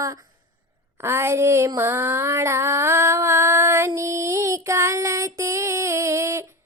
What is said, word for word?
अरे माळावा निकालते